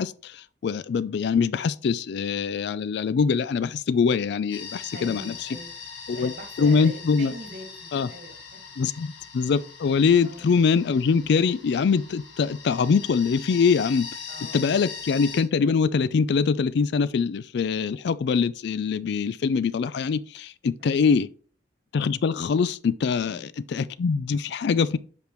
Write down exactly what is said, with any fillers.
بحثت وب ب يعني مش بحثت س آآ على ال على جوجل لأ، أنا بحثت جوايا يعني بحث كده مع أيوه، نفسي، هو أيوه بحث رومان علمي ذاتي، آه، أيوه فاه بالضبط، بالضبط، هو ليه ترومان أو جيم كاري يا عم أنت أنت أنت عبيط والّا إيه، في إيه يا عم؟ أنت آه. بقى لك يعني كان تقريبًا هو تلاتين، تلاتة وتلاتين سَنة في ال في الحقبة اللي تس اللي ب الفيلم بيطالعها يعني، أنت أيوه. إيه؟ أنت ما خدتش بالك خالص؟ أنت أنت أكيد في حاجة في